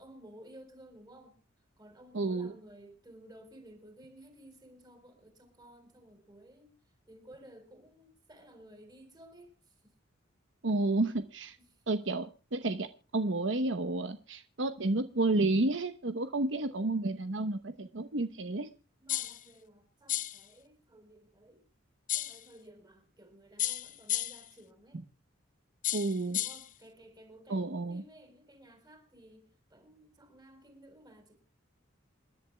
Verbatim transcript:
ông bố yêu thương đúng không, còn ông bố là Ừ. người từ đầu phim đến cuối phim hết hy sinh cho vợ cho con, xong rồi cuối đến cuối đời cũng sẽ là người đi trước ấy. Ừ. Tôi kiểu tôi thấy cái ông bố ấy kiểu ờ, tốt đến mức vô lý ấy. Tôi cũng không nghĩ là có một người đàn ông nào có thể tốt như thế. Mà đặc biệt là trong cái thời điểm đấy, trong cái thời điểm mà kiểu người đàn ông vẫn còn đang ra trường ấy, Ừ. đúng không, cái cái cái bối Ừ. cảnh của bộ Ừ. phim ấy, những cái nhà khác thì vẫn trọng nam khinh nữ mà,